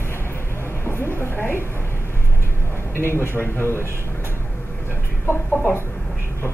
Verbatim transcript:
Okay. In English or in Polish? Po, po polsku.